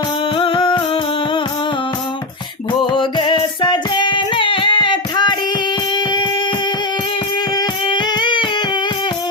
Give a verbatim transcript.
भोग सजे